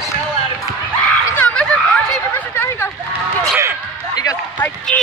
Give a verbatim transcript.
Mister R J for Mister Down. He goes, he goes, I